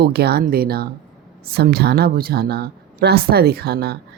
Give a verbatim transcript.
को ज्ञान देना, समझाना बुझाना, रास्ता दिखाना,